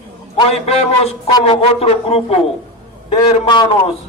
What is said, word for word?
Hoy vemos como otro grupo de hermanos